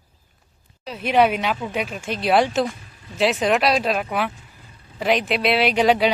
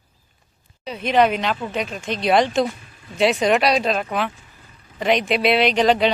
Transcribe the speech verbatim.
હીરાવીને આપણું ટ્રેક્ટર થઈ ગયું હાલતું. જઈશું રોટાવેટર રાખવા. રાતે બે વાગે લગણ